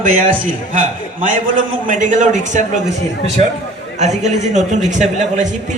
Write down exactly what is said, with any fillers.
বেয়া আছিল মায়ে বোলো মোক মেডিকেলৰ ৰিক্সাত লৈ গৈছিল পিছত আজিকালি যে নতুন ৰিক্সাবিলাক ওলাইছে